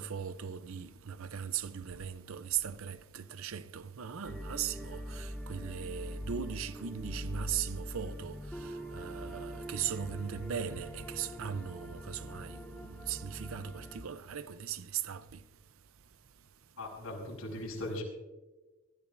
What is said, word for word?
foto di una vacanza o di un evento, le stamperai tutte e trecento, ma al massimo quelle dodici quindici massimo foto eh, che sono venute bene e che hanno casomai un significato particolare, quelle sì le stampi. Ah, dal punto di vista, diciamo,